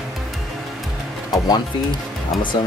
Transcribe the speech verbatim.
a one fee, I'm assuming.